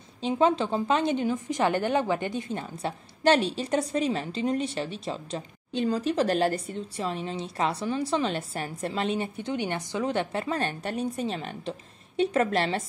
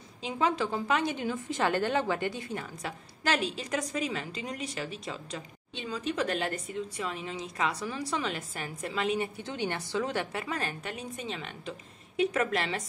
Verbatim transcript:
in quanto compagna di un ufficiale della Guardia di Finanza, da lì il trasferimento in un liceo di Chioggia. Il motivo della destituzione in ogni caso non sono le assenze, ma l'inettitudine assoluta e permanente all'insegnamento. Il problema è